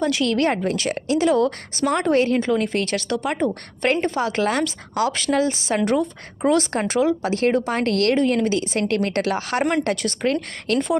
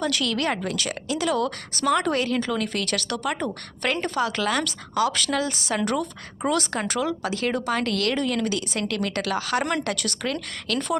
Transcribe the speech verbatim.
Punch EV adventure. ఇందులో smart వేరియంట్లోని ఫీచర్స్తో పాటు front fog lamps, optional sun roof, cruise control, పదిహేడు point ఏడు ఎనిమిది సెంటీమీటర్ల హర్మన్ టచ్ స్క్రీన్, ఇన్ఫో